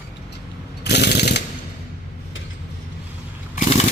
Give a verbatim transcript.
(no speech)